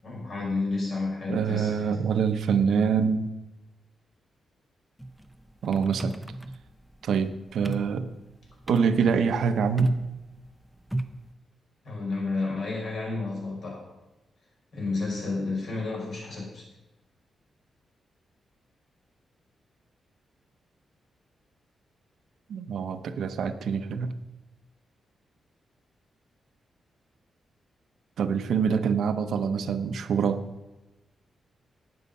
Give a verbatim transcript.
آه ولا الفنان. اه مثلا. طيب آه قول لي كده أي حاجة عنه. اه انت كده ساعدتني فعلا. طب الفيلم ده كان معاه بطلة مثلا مشهورة؟